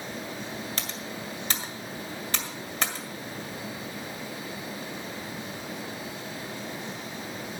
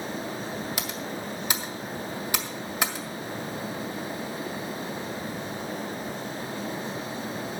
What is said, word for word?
(no speech)